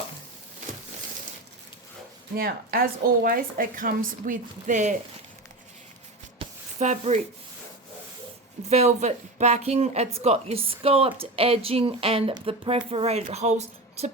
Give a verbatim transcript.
Now, as always, it comes with their fabric velvet backing. It's got your scalloped edging and the perforated holes